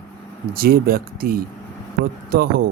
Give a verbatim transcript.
যে ব্যক্তি প্রত্যহ